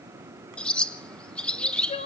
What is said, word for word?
(no speech)